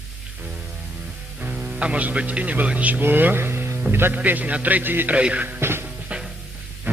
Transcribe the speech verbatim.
А может быть, и не было ничего. Итак, песня «Третий рейх».